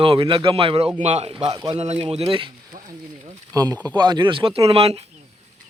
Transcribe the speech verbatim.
Oh, binagamay para ugma. Ba, kuan na lang yung mo dire. Oh, makukuha ang junior. Squatro naman.